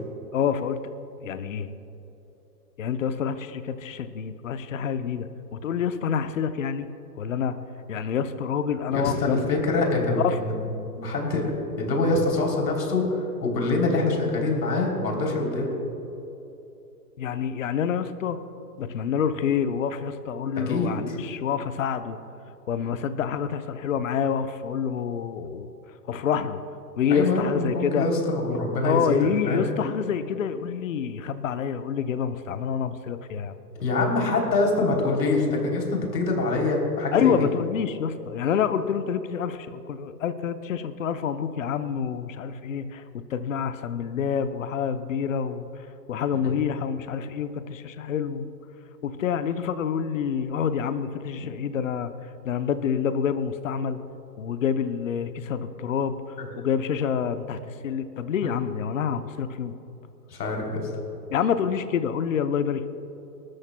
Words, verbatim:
اه فقلت يعني ايه؟ يعني انت يا اسطى رايح تشتري كارت شاشه جديد، رايح تشتري حاجه جديده وتقول لي يا اسطى انا هحسدك يعني؟ ولا انا يعني يا اسطى راجل انا يا اسطى واقف الفكرة إن واقف إن حد اللي هو يا اسطى صاصة نفسه، وكلنا اللي احنا شغالين معاه مرضاش يردنا. يعني يعني انا يا اسطى بتمنى له الخير وواقف يا اسطى اقول له أكيد. معلش، واقف اساعده، واما بصدق حاجه تحصل حلوه معاه واقف اقول له وافرح له، ويجي يا اسطى حاجه أيوه زي ممكن يا كده. اسطى ربنا اه يزيدك، يجي يا اسطى فاهم. حاجه زي كده يقول لي يخبي عليا، يقول لي جايبها مستعمله وانا ابص لك فيها يا عم. يا عم حتى يا اسطى ما تقوليش، لكن يا اسطى أنت بتكذب عليا بحاجة زي ايوه ما دي. تقوليش يا اسطى، يعني انا قلت له انت جبت ألف ش... كل- أنت جبت شاشه، قلت له الف مبروك يا عم ومش عارف ايه، والتجميع احسن من اللاب وحاجه كبيره و... وحاجه مريحه ومش عارف ايه، وكارت الشاشه حلو وبتاع. لقيته فجاه بيقول لي اقعد يا عم، كارت الشاشه ايه ده؟ انا ده انا مبدل اللاب وجايبه مستعمل، وجايب الكيسه بالتراب، وجايب شاشه من تحت السلم. طب ليه يا عم؟ يعني انا هبص لك فيهم؟ مش عارف يا اسطى. يا عم ما تقوليش كده، قول لي الله يبارك